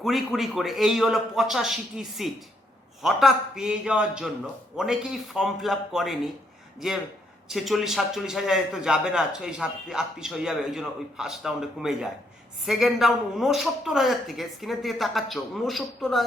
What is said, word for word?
কুড়ি কুড়ি করে এই হলো পঁচাশিটি সিট হঠাৎ পেয়ে যাওয়ার জন্য অনেকেই ফর্ম ফিল আপ করেনি, যে ছেচল্লিশ সাতচল্লিশ হাজারে তো যাবে না, ছয় সাত আটত্রিশ হয়ে যাবে, ওই জন্য ওই ফার্স্ট রাউন্ডে কমে যায়। সেকেন্ড রাউন্ড উনসত্তর হাজার থেকে, স্ক্রিনের দিকে তাকাচ্ছ, উনসত্তর হাজার